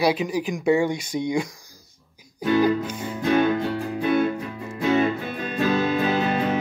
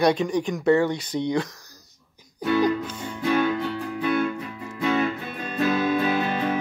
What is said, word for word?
I can, it can barely see you.